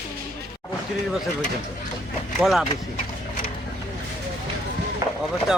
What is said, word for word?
পঁয়ত্রিশ বছর পর্যন্ত কলা বেশি অবস্থা